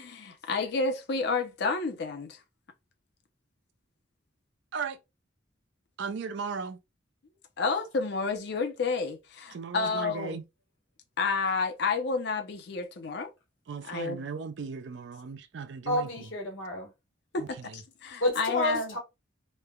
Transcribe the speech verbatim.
I guess we are done then. All right. I'm here tomorrow. Oh, tomorrow's your day. Tomorrow's oh, my day. I I will not be here tomorrow. Oh, fine. I, I won't be here tomorrow. I'm just not going to do I'll anything. I'll be here tomorrow. Okay. What's tomorrow's topic?